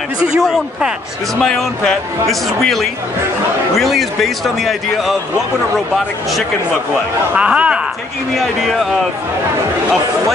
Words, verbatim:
This is your own pet. This is my own pet. This is Wheelie. Wheelie is based on the idea of what would a robotic chicken look like. Aha! So kind of taking the idea of a flight